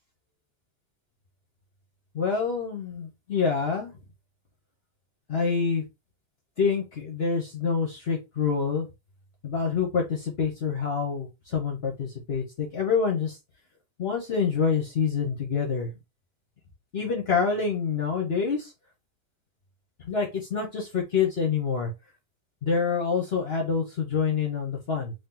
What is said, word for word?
Well, yeah, I think there's no strict rule about who participates or how someone participates. Like everyone just wants to enjoy a season together. Even caroling nowadays, like it's not just for kids anymore. There are also adults who join in on the fun.